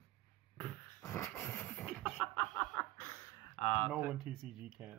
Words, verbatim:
uh, no one T C G can.